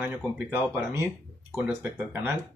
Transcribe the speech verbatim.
año complicado para mí con respecto al canal.